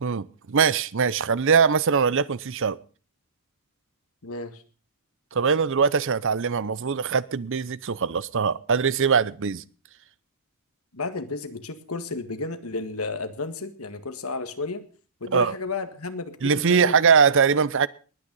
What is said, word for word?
مم. ماشي ماشي، خليها مثلا وليكن سي شارب. ماشي. طب انا دلوقتي عشان اتعلمها المفروض اخدت البيزكس وخلصتها، ادرس ايه بعد البيزك؟ بعد البيزك بتشوف كورس للبيجن للادفانسد، يعني كورس اعلى شويه. وتاني اه، حاجه بقى اهم بكتير اللي من كل فيه ده. حاجه تقريبا، في حاجه